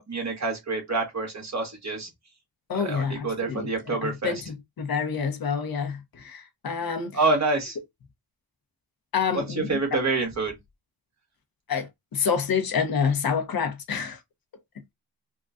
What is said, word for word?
Munich has great bratwurst and sausages. Oh, I yeah, only go there for the Oktoberfest. To Bavaria as well, yeah. Um, oh, nice. Um, What's your favorite Bavarian food? Uh, sausage and uh, sauerkraut.